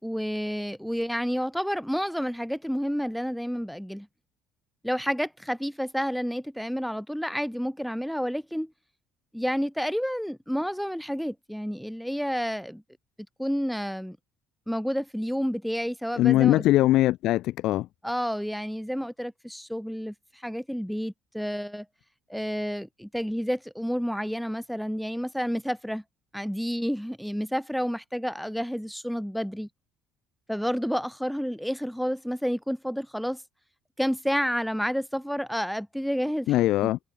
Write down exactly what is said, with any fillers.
و ويعني يعتبر معظم الحاجات المهمة اللي أنا دايمًا بأجّلها. لو حاجات خفيفة سهلة إن هي تتعمل على طول، لأ عادي ممكن أعملها، ولكن يعني تقريبًا معظم الحاجات يعني اللي هي ب بتكون موجودة في اليوم بتاعي، سواء بقى زي ما المهمات قُلت لك اليومية بتاعتِك آه. آه، يعني زي ما قُلت لك في الشغل، في حاجات البيت، آآ تجهيزات أمور معيّنة مثلًا، يعني مثلًا مسافرة، ع دي مسافرة ومحتاجة أجهّز الشنط بدري، فبرضه بأخّرها للآخر خالص، مثلًا يكون فاضل خلاص كام ساعة على ميعاد السفر، أ أبتدي أجهّز أيوه، حاجتي. آه.